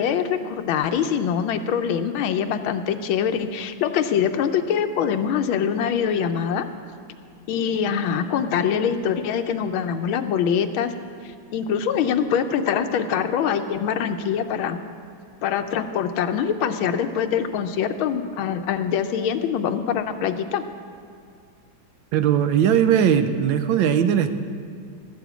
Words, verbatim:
recordar y si no, no hay problema, ella es bastante chévere. Lo que sí de pronto es que podemos hacerle una videollamada y ajá, contarle la historia de que nos ganamos las boletas. Incluso ella nos puede prestar hasta el carro ahí en Barranquilla para, para transportarnos y pasear después del concierto. Al, al día siguiente nos vamos para la playita. Pero ella vive lejos de ahí del,